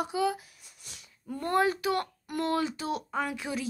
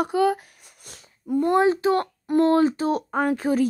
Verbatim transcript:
molto molto anche originale.